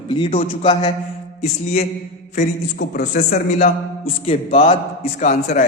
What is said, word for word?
complete हो चुका है, इसलिए फिर इसको प्रोसेसर मिला, उसके बाद इसका आंसर आया